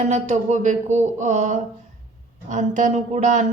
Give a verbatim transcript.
ಅನ್ನು ತಗೋಬೇಕು ಅಂತಲೂ ಕೂಡ